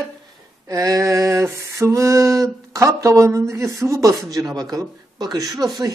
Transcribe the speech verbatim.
e, sıvı kap tabanındaki sıvı basıncına bakalım. Bakın şurası